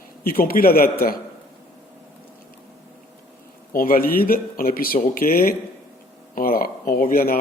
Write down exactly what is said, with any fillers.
y compris la date. On valide, on appuie sur OK. Voilà, on revient en arrière.